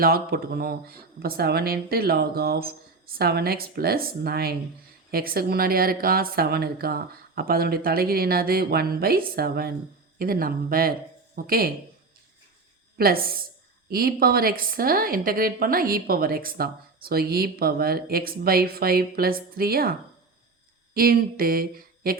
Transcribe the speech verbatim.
Lock போட்டுக்கணும். அப்போ seven into log of seven X plus nine. எக்ஸுக்கு முன்னாடி யார் இருக்கா? செவன் இருக்கா. அப்போ அதனுடைய தலைகீழ் என்னது? One by seven. இது number. Okay. Plus e power எக்ஸை இன்டகிரேட் பண்ணால் இ பவர் எக்ஸ் தான். So e power X by five plus த்ரீயா into x